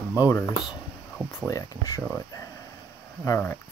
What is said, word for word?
motors. Hopefully I can show it. All right,